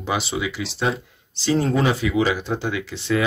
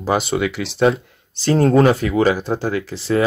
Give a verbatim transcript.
vaso de cristal sin ninguna figura. Trata de que sea